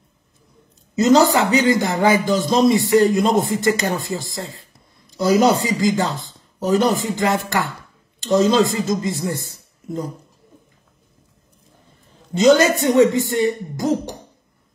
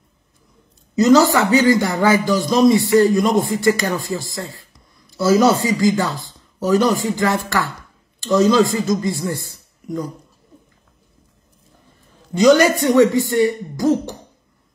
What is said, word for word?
You know, sabi read and write does not mean say you know go fit take care of yourself, or you know if you build house, or you know if you drive car, or you know if you do business. No. The only thing we be say book